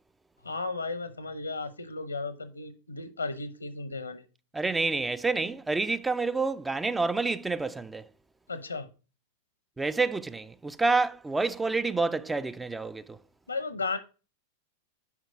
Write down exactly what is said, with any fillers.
हाँ भाई मैं समझ गया, आशिक लोग ज्यादातर की दि- अरिजीत के ही सुनते हैं गाने। अरे नहीं नहीं, ऐसे नहीं, अरिजीत का मेरे को गाने नॉर्मली इतने पसंद है। अच्छा। वैसे कुछ नहीं, उसका वॉइस क्वालिटी बहुत अच्छा है, देखने जाओगे तो। भाई वो गान